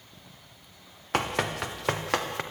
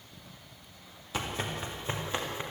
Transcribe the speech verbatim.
(no speech)